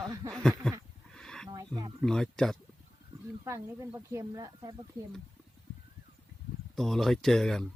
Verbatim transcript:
น้อยจัดน้อยจัดยิงฝั่งนี้เป็นปลาเค็มแล้วใช้ปลาเค็มโตแล้วค่อยเจอกัน